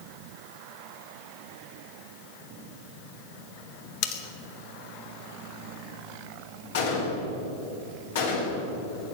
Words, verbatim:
(no speech)